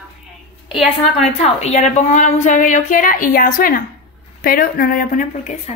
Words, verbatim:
Y ya se me ha conectado. Y ya le pongo la música que yo quiera y ya suena. Pero no lo voy a poner porque sale.